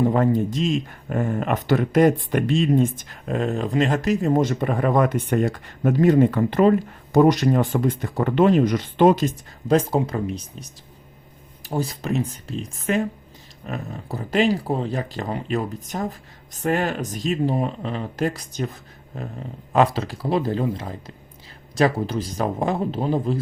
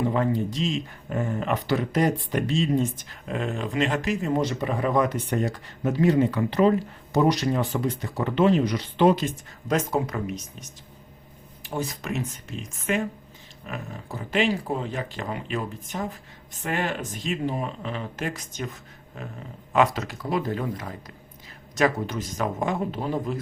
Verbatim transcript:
планування дій, авторитет, стабільність. В негативі може програватися як надмірний контроль, порушення особистих кордонів, жорстокість, безкомпромісність. Ось, в принципі, і все. Коротенько, як я вам і обіцяв, все згідно текстів авторки колоди Альони Райди. Дякую, друзі, за увагу. До нових